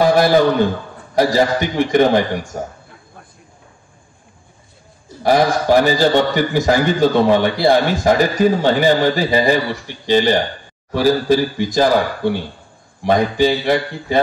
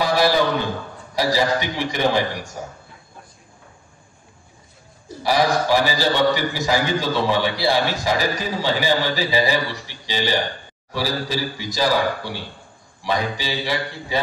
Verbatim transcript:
लावलं हा जागतिक विक्रम आहे त्यांचा. आज पाण्याच्या बाबतीत मी सांगितलं तुम्हाला की आम्ही साडेतीन महिन्यामध्ये ह्या ह्या गोष्टी केल्या. पर्यंत तरी विचारा कोणी माहिती आहे का की त्या